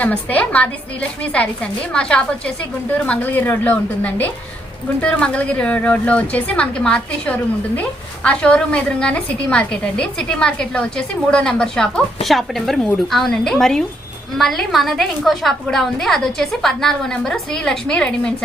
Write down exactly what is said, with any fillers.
నమస్తే, మాది శ్రీలక్ష్మి శారీస్ అండి. మా షాప్ వచ్చేసి గుంటూరు మంగళగిరి రోడ్లో ఉంటుందండి. గుంటూరు మంగళగిరి రోడ్లో వచ్చేసి మనకి మారుతి షోరూమ్ ఉంటుంది. ఆ షోరూమ్ ఎదురుగానే సిటీ మార్కెట్ అండి. సిటీ మార్కెట్ లో వచ్చేసి మూడో నెంబర్ షాపు, షాప్ నెంబర్ మూడు. అవునండి. మరియు మళ్ళీ మనదే ఇంకో షాప్ కూడా ఉంది, అది వచ్చేసి పద్నాలుగో నెంబరు శ్రీలక్ష్మి రెడీమేడ్స్.